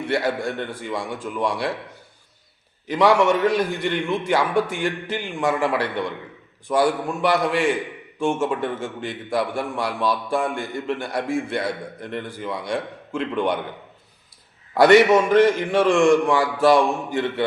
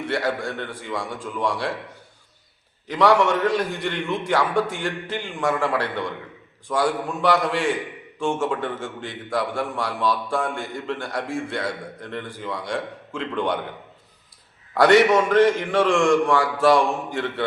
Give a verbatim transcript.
லிஅப் என்று என்ன செய்வாங்க சொல்லுவாங்க. இமாம் அவர்கள் ஹிஜ்ரி நூற்றி ஐம்பத்தி எட்டில் மரணம் அடைந்தவர்கள். ஸோ அதுக்கு முன்பாகவே தொகுக்கப்பட்டு இருக்கக்கூடிய கிதாபு தான் அல் முஅத்தா லி இப்னு அபி ذئب என்று என்ன செய்வாங்க குறிப்பிடுவார்கள். அதே போன்று இன்னொரு முஅத்தாவும் இருக்கிறது.